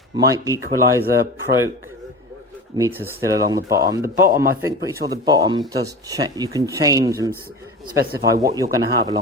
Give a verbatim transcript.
Mic equalizer, Proc, meters still along the bottom. The bottom, I think pretty sure the bottom does check. You can change and specify what you're going to have along